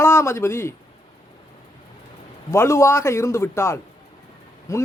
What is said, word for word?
நாலாம் அதிபதி வலுவாக இருந்து விட்டால்